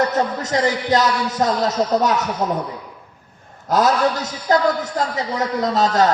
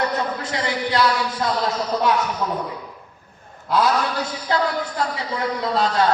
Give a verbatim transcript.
চব্বিশের এই ত্যাগ ইনশাআল্লাহ শতভাগ সফল হবে। আর যদি শিক্ষা প্রতিষ্ঠানকে গড়ে তোলা না যায়